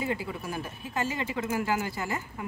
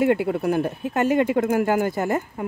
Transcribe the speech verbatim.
കെട്ടി കൊടുക്കുന്നുണ്ട്. ഈ കല്ല് കെട്ടി കൊടുക്കുന്നത് എന്താണെന്ന് വെച്ചാൽ